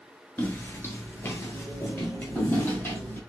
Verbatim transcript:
(no speech)